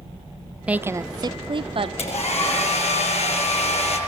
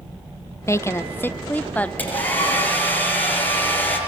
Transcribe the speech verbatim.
making a thickly buttered